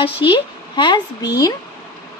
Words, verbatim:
She has been